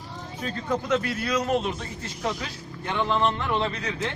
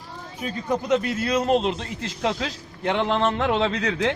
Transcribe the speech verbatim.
Çünkü kapıda bir yığılma olurdu, itiş kakış, yaralananlar olabilirdi.